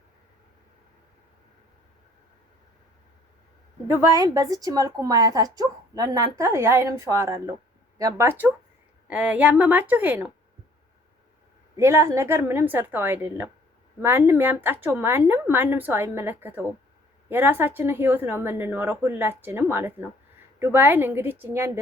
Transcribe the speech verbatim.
ዱባይን በዚች መልኩ ማያታችሁ ለእናንተ የአይንም ሸዋር አለው። ገባችሁ? ያመማችሁ ይሄ ነው። ሌላ ነገር ምንም ሰርተው አይደለም። ማንም ያምጣቸው ማንም ማንም ሰው አይመለከተውም። የራሳችንን ህይወት ነው የምንኖረው ሁላችንም ማለት ነው። ዱባይን እንግዲህ እኛ